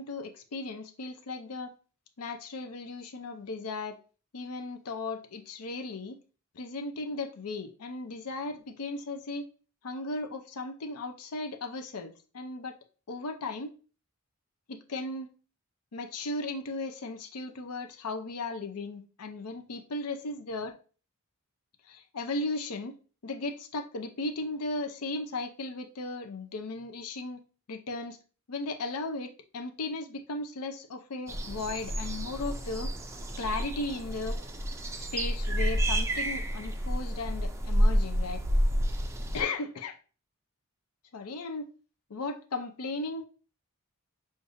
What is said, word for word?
to experience feels like the natural evolution of desire, even thought it's rarely presenting that way. And desire begins as a hunger of something outside ourselves, and but over time it can mature into a sensitive towards how we are living. And when people resist that evolution, they get stuck repeating the same cycle with uh, diminishing returns. When they allow it, emptiness becomes less of a void and more of the clarity in the space where something unfolds and emerging, right? Sorry, and what complaining